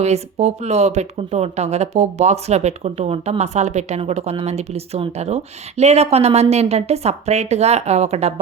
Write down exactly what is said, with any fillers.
వేసి పోపులో పెట్టుకుంటూ ఉంటాం కదా, పోపు బాక్స్లో పెట్టుకుంటూ ఉంటాం. మసాలా పెట్టని కూడా కొంతమంది పిలుస్తూ ఉంటారు. లేదా కొంతమంది ఏంటంటే సపరేట్గా ఒక డబ్బా